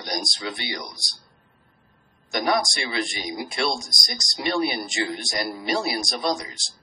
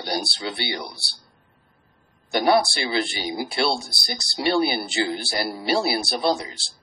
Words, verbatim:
Evidence reveals. The Nazi regime killed six million Jews and millions of others.